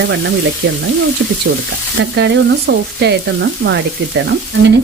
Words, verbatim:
വണ്ണം ഇളക്കി ഒന്ന് യോജിപ്പിച്ചു കൊടുക്കാം. തക്കാളി ഒന്ന് സോഫ്റ്റ് ആയിട്ടൊന്ന് വാടി കിട്ടണം. അങ്ങനെ